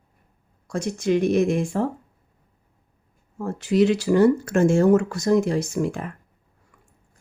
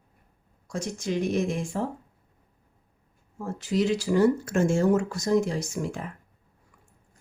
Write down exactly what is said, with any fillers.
거짓 진리에 대해서 어, 주의를 주는 그런 내용으로 구성이 되어 있습니다.